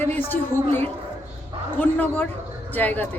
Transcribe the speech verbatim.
আমি এসেছি হুগলির কোন্নগর জায়গাতে।